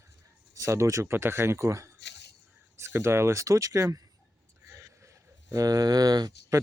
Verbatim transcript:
Садочок потихеньку скидає листочки.